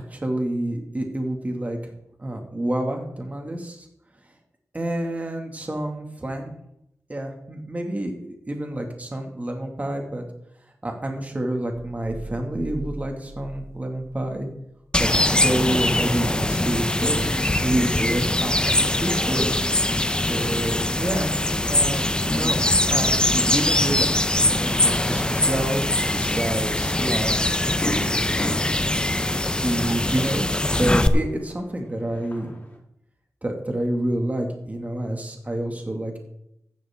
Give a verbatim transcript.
Actually, it, it would be like uh, guava tamales and some flan. Yeah, m- maybe even like some lemon pie, but I- I'm sure like my family would like some lemon pie. Like they will maybe use it with uh, seafood. Uh, yeah, uh, you know, uh, even with uh, well, like yeah, you know, so it, it's something that I that, that I really like. You know, as I also like